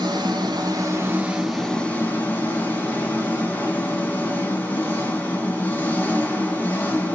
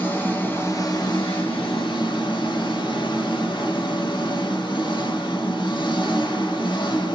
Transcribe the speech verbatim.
(no speech)